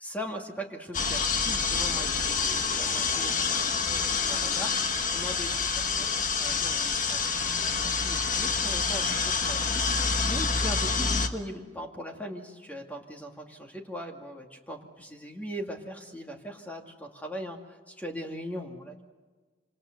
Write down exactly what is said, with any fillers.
Само si fa che sul piattissimo mai in modo di tu es un peu plus disponible. Par exemple, pour la famille, si tu as par exemple des enfants qui sont chez toi, et bon, bah, tu peux un peu plus les aiguiller, va faire ci, va faire ça, tout en travaillant. Si tu as des réunions, bon là